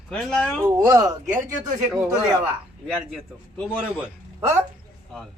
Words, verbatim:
કઈ લાયો? ઓહો ઘેર જતો છે તું તો લેવા. ઘેર જતો તો બરોબર. હા હાલ